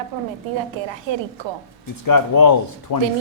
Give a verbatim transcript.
prometida que era Jericó. It's got walls, twenty